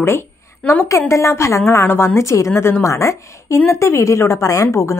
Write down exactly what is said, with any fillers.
ഇവിടെ നമുക്ക് എന്തെല്ലാം ഫലങ്ങളാണ് വന്നു ചേരുന്നതെന്നുമാണ് ഇന്നത്തെ വീഡിയോയിലൂടെ പറയാൻ പോകുന്നത്.